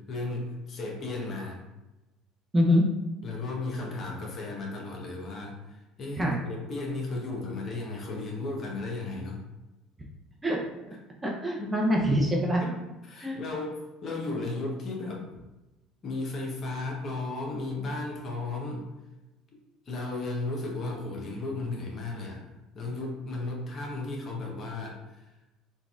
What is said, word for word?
เรื่องเซเปียนมาอือฮึแล้วก็มีคำถามกับแฟนมาตลอดเลยว่าเอ๊ะเซค่ะเปียนนี่เขาอยู่กันมาได้ยังไงเขาเลี้ยงลูกกันมาได้ยังไงเนาะนั่นน่ะสิใช่ปะเราเราอยู่ในยุคที่แบบมีไฟฟ้าพร้อมมีบ้านพร้อมเรายังรู้สึกว่าโอ้โหเลี้ยงลูกมันเหนื่อยมากเลยอะแล้วยุคมนุษย์ถ้ำที่เขาแบบว่า